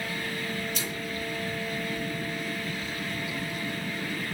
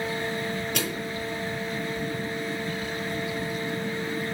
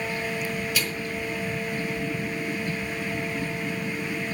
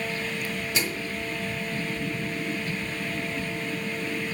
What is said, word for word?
(no speech)